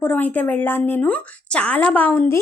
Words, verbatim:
పురం అయితే వెళ్ళాను నేను. చాలా బాగుంది.